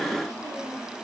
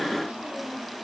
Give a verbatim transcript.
(no speech)